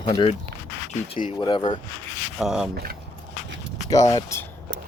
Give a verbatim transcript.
hundred G T, whatever. Um, it's got